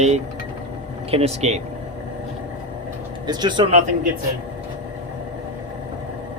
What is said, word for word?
can escape. It's just so nothing gets in.